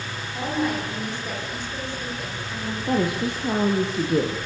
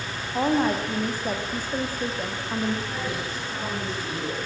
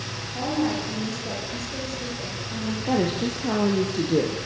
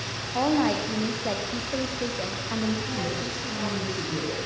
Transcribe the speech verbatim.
All right, Miss, that peaceful state and, and encourage this harmony to grow.